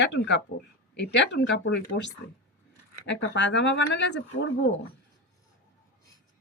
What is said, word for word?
Pattern কাপড়, এই pattern কাপড়ই পরছে। একটা পাজামা বানালে যে পরবো